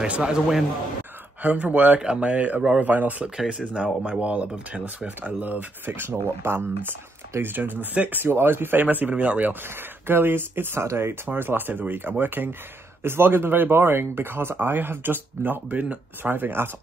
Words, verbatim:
So that is a win. Home from work, and my Aurora vinyl slipcase is now on my wall above Taylor Swift. I love fictional bands. Daisy Jones and the Six, you will always be famous even if you're not real. Girlies, it's Saturday, tomorrow's the last day of the week. I'm working. This vlog has been very boring because I have just not been thriving at